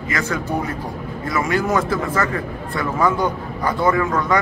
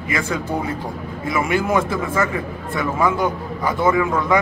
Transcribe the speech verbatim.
y es el público. Y lo mismo este mensaje se lo mando a Dorian Roldán.